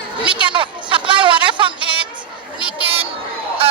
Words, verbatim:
We can supply water from it. We can